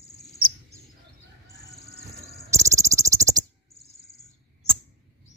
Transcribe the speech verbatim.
(no speech)